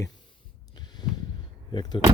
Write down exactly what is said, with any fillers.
Як то